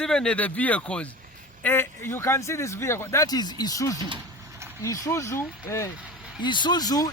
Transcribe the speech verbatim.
Even the vehicles, uh, you can see this vehicle. That is Isuzu. Isuzu. Uh, Isuzu